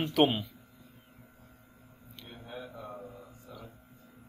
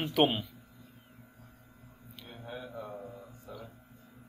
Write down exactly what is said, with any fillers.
तुम